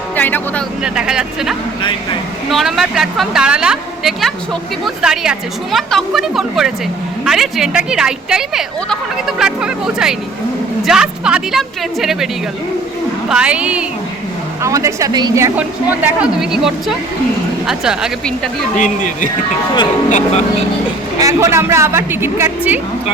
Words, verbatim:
জানি না কোথাও দেখা যাচ্ছে না। ন নম্বর প্ল্যাটফর্ম দাঁড়ালাম, দেখলাম শক্তিপুঞ্জ দাঁড়িয়ে আছে। সুমন তখনই ফোন করেছে, আরে ট্রেনটা কি রাইট টাইমে? ও তখনও কিন্তু প্ল্যাটফর্মে পৌঁছায়নি, জাস্ট পা দিলাম ট্রেন ছেড়ে বেরিয়ে গেল। ভাই আমাদের সাথে এই যে এখন সুমন দেখাও তুমি কি করছো। আচ্ছা আগে পিনটা দিয়ে পিন দিয়ে দিই। এখন আমরা আবার টিকিট কাটছি।